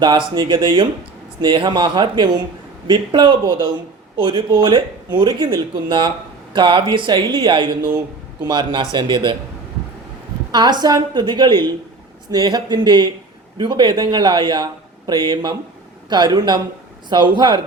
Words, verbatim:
ദാർശനികതയും സ്നേഹമാഹാത്മ്യവും വിപ്ലവബോധവും ഒരുപോലെ മുറുകി നിൽക്കുന്ന കാവ്യശൈലിയായിരുന്നു കുമാരനാശാൻ്റേത്. ആശാൻ കൃതികളിൽ സ്നേഹത്തിൻ്റെ രൂപഭേദങ്ങളായ പ്രേമം, കരുണം, സൗഹാർദ്ദം,